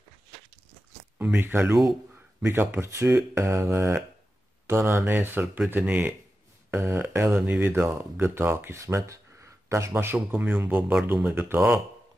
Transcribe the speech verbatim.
Mi kalu, mi ka përcy edhe tëna nesër priteni edhe një video G T A Kismet. Tash ma shumë kom ju më bombardu me G T A.